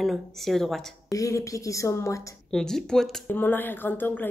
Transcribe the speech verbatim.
Ah non, c'est droite. J'ai les pieds qui sont moites. On dit poète. Et mon arrière-grand-oncle